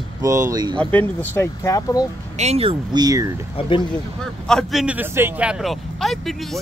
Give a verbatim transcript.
bully. I've been to the state capitol. And you're weird. I've been to. I've been to the state capitol. I've been to the.